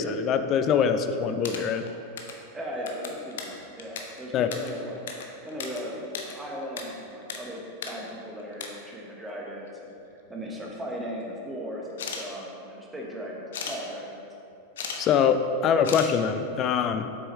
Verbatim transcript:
That, there's no way that's just one movie, right? Yeah, yeah. yeah. Right. Then there's Island, other bad people that are treating the dragons. Then they start fighting, there's wars, and stuff. There's big dragons, small dragons. So, I have a question then. Um,